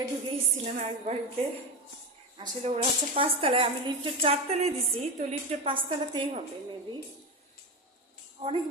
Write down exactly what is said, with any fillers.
ঢুকে এসেছিলাম এক বাড়িতে, আসলে ওরা হচ্ছে পাঁচতলায়, আমি লিফটের চারতলায় দিছি, তো লিফটের পাঁচতলাতেই হবে মেবি। অনেক